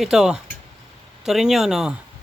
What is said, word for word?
Ito, ito rin yun, oh.